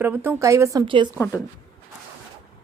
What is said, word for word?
ప్రభుత్వం కైవసం చేసుకుంటుంది.